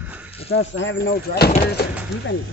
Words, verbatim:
With us having no drivers, even